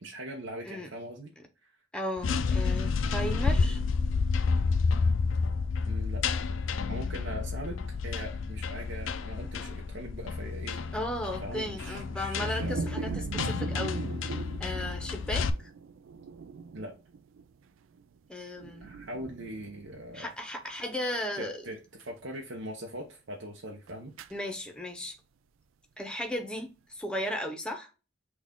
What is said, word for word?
مش حاجه بنلعبها تاني، فاهم قصدي؟ اه آه، تايمر. مم، لا. ممكن اساعدك، هي مش حاجه، انا قلت مش الكترونيك بقى، فهي ايه؟ اه فاهمة؟ اوكي، مش أنا عمالة اركز في حاجات سبيسيفيك قوي. آه شباك. لا. آم، حاولي آه، ح- ح- حاجة. ت- ت- تفكري في المواصفات فهتوصلي، فاهمة؟ ماشي ماشي. الحاجة دي صغيرة قوي صح؟